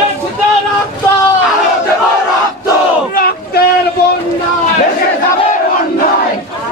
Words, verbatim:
রক্তের বন্যায় ভেসে যাবে বন্যায়